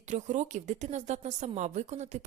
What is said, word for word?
З трьох років дитина здатна сама виконати